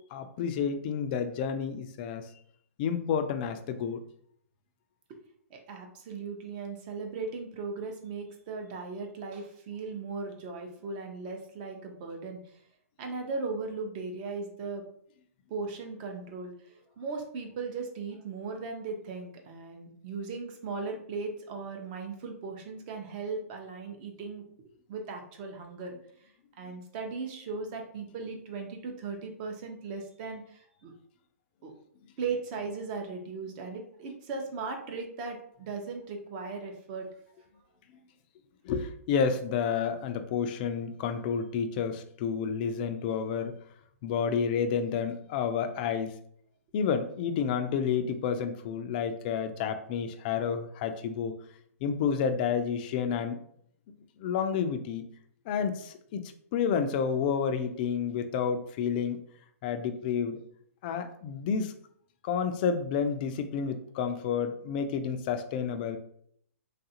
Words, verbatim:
Appreciating the journey is as important as the goal. A- Absolutely, and celebrating progress makes the diet life feel more joyful and less like a burden. Another overlooked area is the portion control. Most people just eat more than they think, and using smaller plates or mindful portions can help align eating with actual hunger. And studies shows that people eat twenty to thirty percent less than w- plate sizes are reduced, and it, it's a smart trick that doesn't require effort. Yes, the and the portion control teaches to listen to our body rather than our eyes. Even eating until eighty percent full, like uh, Japanese haro hachibo, improves the digestion and longevity, and s- it prevents overeating without feeling uh, deprived. Uh, this concept blend discipline with comfort, make it in sustainable.